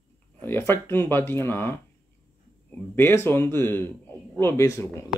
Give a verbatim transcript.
எஃபெக்ட்னு பார்த்தீங்கன்னா பேஸ் வந்து அவ்வளோ பேஸ் இருக்கும்.